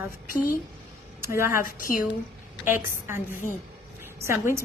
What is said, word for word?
have P, we don't have Q, X, and V. So I'm going to